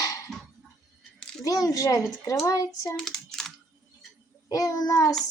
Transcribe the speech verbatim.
Він вже відкривається. І в нас